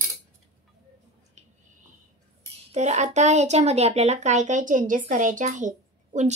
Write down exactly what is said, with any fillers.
तर आता याच्यामध्ये आपल्याला काय काय चेंजेस करायचे आहेत.